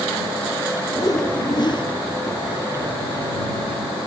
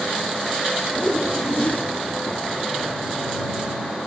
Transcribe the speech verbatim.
(no speech)